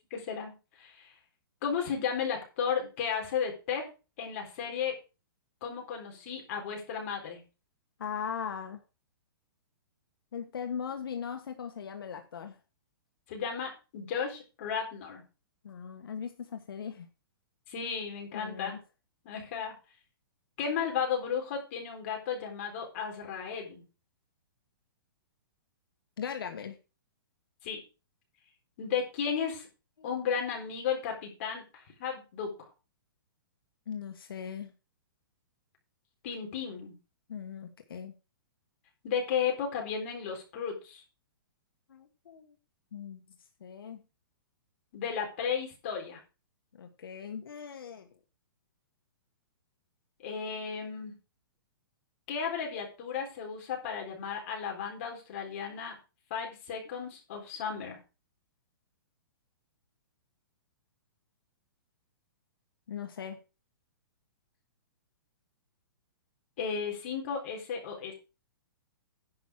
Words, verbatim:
¿Qué será? ¿Cómo se llama el actor que hace de Ted en la serie ¿Cómo conocí a vuestra madre? Ah, el Ted Mosby, no sé cómo se llama el actor. Se llama Josh Radnor. No, ¿has visto esa serie? Sí, me encanta. Ajá. ¿Qué malvado brujo tiene un gato llamado Azrael? Gargamel. Sí. ¿De quién es un gran amigo el capitán Haddock? No sé. Tintín. Mm, ok. ¿De qué época vienen los Croods? No sé. De la prehistoria. Ok. Eh, ¿qué abreviatura se usa para llamar a la banda australiana Five Seconds of Summer? No sé. Eh, cinco S O S.